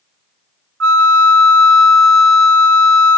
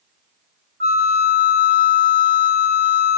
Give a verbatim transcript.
(no speech)